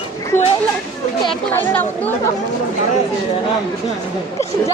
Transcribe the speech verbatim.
Kuya lang, kaya lang lang duro.